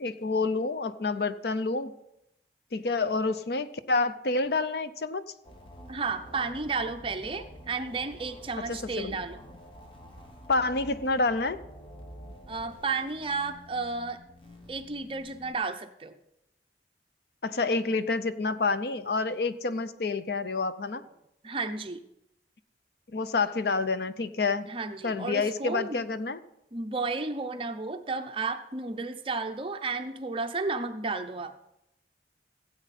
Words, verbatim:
एक वो लूं, अपना बर्तन लूं। ठीक है, और उसमें क्या तेल डालना है? एक चम्मच? हाँ, पानी डालो पहले एंड देन एक अच्छा, चम्मच सबसे तेल बड़ा। डालो। पानी कितना डालना है? अ, पानी आप अ, एक लीटर जितना डाल सकते हो। अच्छा, एक लीटर जितना पानी और एक चम्मच तेल कह रहे हो आप, है ना? हाँ जी। वो साथ ही डाल देना है, ठीक है। हाँ जी, कर और दिया, उसको इसके बाद क्या करना है? बॉईल हो ना वो, तब आप नूडल्स डाल दो एंड थोड़ा सा नमक डाल दो आप।